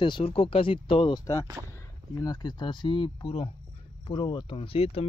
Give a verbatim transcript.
Este surco casi todo está, y en las que está así puro puro botoncito.